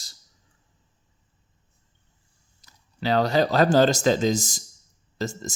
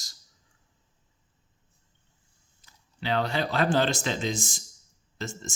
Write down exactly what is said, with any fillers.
Now I have noticed that there's